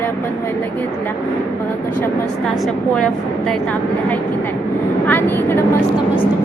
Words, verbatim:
बनवायला घेतल्या बघा कशा मस्त अशा पोळ्या फुटतायत आपल्या, आहे की नाही. आणि इकडं मस्त मस्त